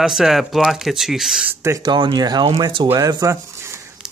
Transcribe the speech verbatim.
That's a bracket you stick on your helmet or whatever.